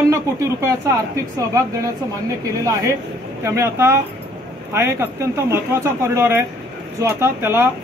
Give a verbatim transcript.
पन्नास कोटी रुपयाचा आर्थिक सहभाग देण्याचं मान्य केलेलं आहे। त्यामुळे आता हा एक अत्यंत महत्त्वाचा कॉरिडॉर आहे जो आता त्याला